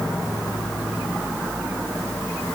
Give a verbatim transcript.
(no speech)